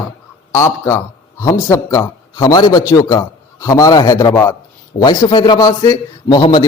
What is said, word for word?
आपका, हम सबका, हमारे बच्चों का, हमारा हैदराबाद। वॉइस ऑफ हैदराबाद से मोहम्मद